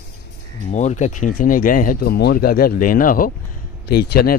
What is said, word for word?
मोर का खींचने गए हैं तो मोर का अगर लेना हो तो चने